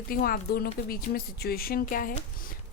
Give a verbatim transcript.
देखती हूँ आप दोनों के बीच में सिचुएशन क्या है।